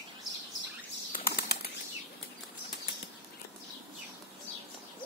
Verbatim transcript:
(no speech)